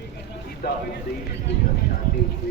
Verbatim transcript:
Itaú desde